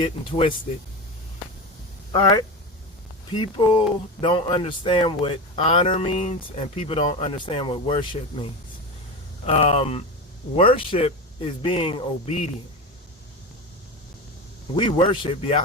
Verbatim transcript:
getting twisted. All right. People don't understand what honor means, and people don't understand what worship means. Um, worship is being obedient. We worship Yahweh.